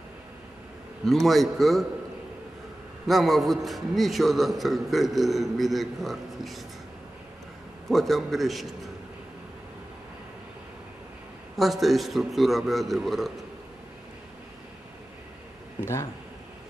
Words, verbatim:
Numai că n-am avut niciodată încredere în mine ca artist. Poate am greșit. Asta e structura mea adevărată. Da.